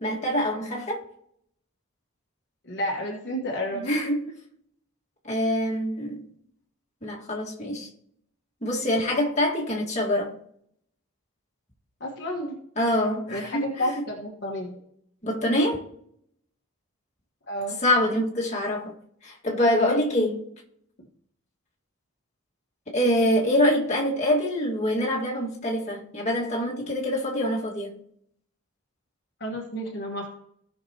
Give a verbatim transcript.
مرتبة أو مخدة. لا بس انت قربت. أم... لا خلاص ماشي. بصي الحاجة بتاعتي كانت شجرة. اصلا اه. والحاجه بتاعتي كانت بطانيه. بطانية. اه. صعبة دي مكنتش أعرفها. طب بقولك ايه، آه، ايه رأيك بقى نتقابل ونلعب لعبة مختلفة، يعني بدل طالما انت كده كده فاضية وانا فاضية. خلاص ماشي انا موافقة.